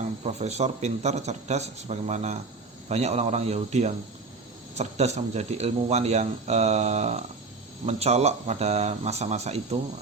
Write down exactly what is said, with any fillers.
profesor, pintar, cerdas, sebagaimana banyak orang-orang Yahudi yang cerdas dan menjadi ilmuwan yang uh, mencolok pada masa-masa itu.